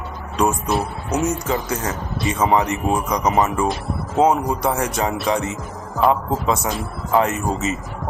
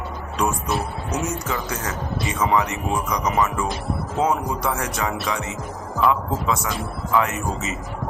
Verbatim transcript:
दोस्तों, उम्मीद करते हैं कि हमारी गोरखा कमांडो कौन होता है जानकारी आपको पसंद आई होगी।